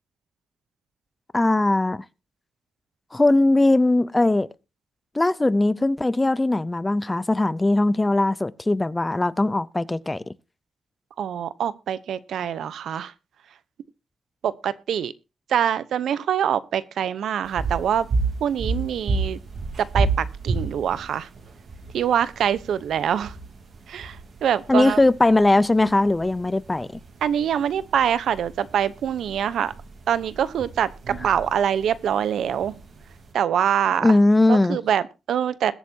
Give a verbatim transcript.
อ่าคุณบีมเอ่ยล่าสุดนี้เพิ่งไปเที่ยวที่ไหนมาบ้างคะสถานที่ท่องเที่ยวล่าสุดที่แบบว่าเราต้องออกไปไกลอ๋อออกไปไกลๆเหรอคะปกติจะจะไม่ค่อยออกไปไกลมากค่ะแต่ว่าพรุ่งนี้มีจะไปปักกิ่งอยู่อะค่ะที่ว่าไกลสุดแล้วแบบๆอันนี้กำลังคือไปมาแล้วใช่ไหมคะหรือว่ายังไม่ได้ไปอันนี้ยังไม่ได้ไปค่ะเดี๋ยวจะไปพรุ่งนี้อะค่ะตอนนี้ก็คือจัดกระเป๋าอะไรเรียบร้อยแล้วแต่ว่าอืก็คือแบมบเออแต่